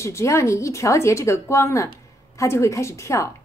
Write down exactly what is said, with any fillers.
是只要你一调节这个光呢，它就会开始跳。